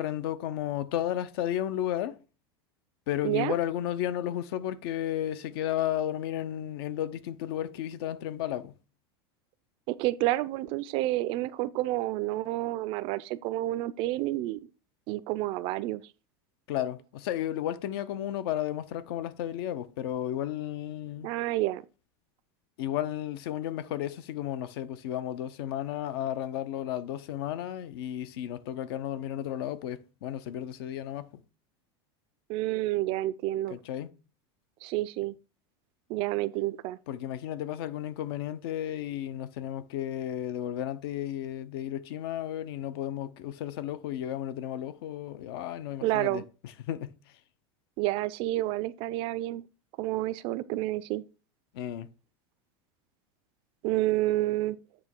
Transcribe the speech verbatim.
arrendó como toda la estadía a un lugar, pero que ¿Ya? igual algunos días no los usó porque se quedaba a dormir en, en los distintos lugares que visitaba en Tren Bala, po. Es que claro, pues entonces es mejor como no amarrarse como a un hotel y, y como a varios. Claro, o sea, yo igual tenía como uno para demostrar como la estabilidad, pues, pero igual, Ah, ya. igual según yo es mejor eso, así como, no sé, pues si vamos dos semanas a arrendarlo las dos semanas y si nos toca quedarnos a dormir en otro lado, pues bueno, se pierde ese día nomás, pues, Mm, ya entiendo. ¿cachai? Sí, sí, ya me tinca. Porque imagínate pasa algún inconveniente y nos tenemos que devolver antes de Hiroshima, weón, y no podemos usar ese ojo y llegamos y no tenemos el ojo. Ay, no, imagínate. Claro, ya sí, igual estaría bien, como eso lo que me decís. Eh, Mm,